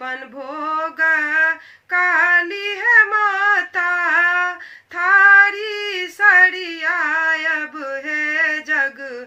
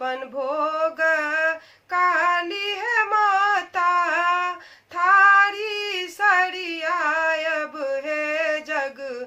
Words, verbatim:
छप्पन भोग काली है माता, थारी सड़िया अब है जग